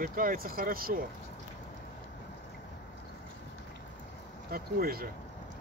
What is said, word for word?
Брыкается хорошо. Такой же.